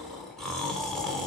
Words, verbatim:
(no speech)